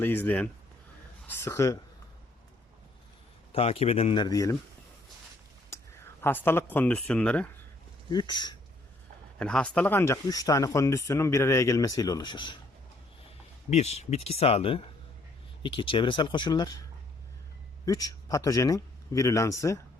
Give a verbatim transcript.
izleyen, sıkı takip edenler diyelim. Hastalık kondisyonları üç. Yani hastalık ancak üç tane kondisyonun bir araya gelmesiyle oluşur. bir Bitki sağlığı. iki Çevresel koşullar. üç Patojenin virülansı